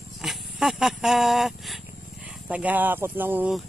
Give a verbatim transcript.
Tagahakot ng